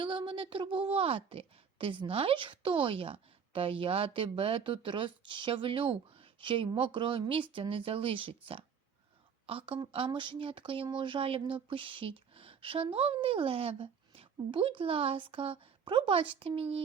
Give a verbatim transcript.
мене турбувати. Ти знаєш, хто я? Та я тебе тут розчавлю, що й мокрого місця не залишиться. А, а мишенятко йому жалібно пищить. Шановний леве, будь ласка, пробачте мені,